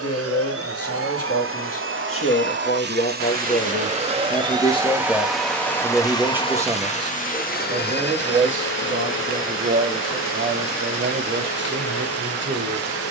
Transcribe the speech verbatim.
Jalen and Summer Spartans shared a point well held together after this World Cup, and then he goes to Summers. And when it was gone to the end of war, it was violence, and when it was extremely heat in the interior,